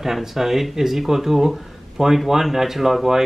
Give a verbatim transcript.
hand side is equal to zero point one natural log y